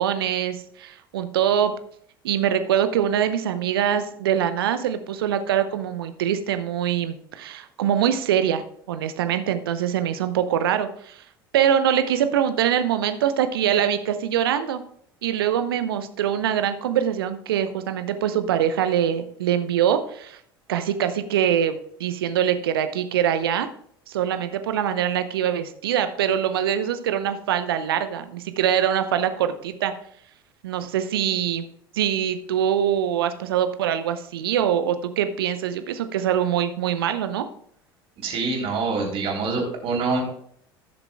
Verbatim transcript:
pones, un top, y me recuerdo que una de mis amigas de la nada se le puso la cara como muy triste, muy, como muy seria, honestamente, entonces se me hizo un poco raro, pero no le quise preguntar en el momento hasta que ya la vi casi llorando. Y luego me mostró una gran conversación que justamente pues su pareja le, le envió, casi casi que diciéndole que era aquí, que era allá, solamente por la manera en la que iba vestida, pero lo más gracioso es que era una falda larga, ni siquiera era una falda cortita. No sé si, si tú has pasado por algo así o, o tú qué piensas. Yo pienso que es algo muy, muy malo, ¿no? Sí, no, digamos, uno.